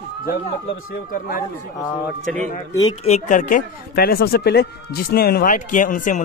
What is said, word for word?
जब मतलब सेव करना है। और चलिए एक एक करके पहले सबसे पहले जिसने इनवाइट किया उनसे